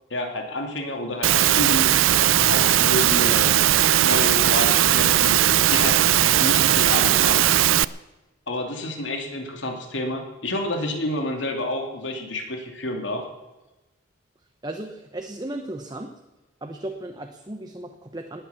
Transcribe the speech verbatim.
Ja, halt Anfänger oder halt Auszubildende, neue Privatstudenten, die halt nicht viel Ahnung haben. Aber das ist 'n echt interessantes Thema. Ich hoffe, dass ich irgendwann mal selber auch solche Gespräche führen darf. Also, es ist immer interessant, aber ich glaube, wenn Azubis noch mal komplett an